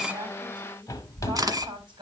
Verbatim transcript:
(no speech)